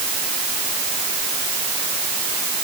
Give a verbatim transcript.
(no speech)